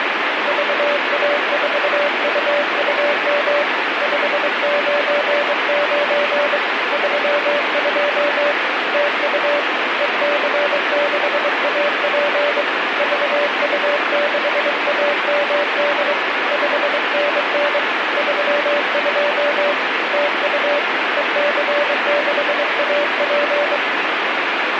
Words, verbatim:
(no speech)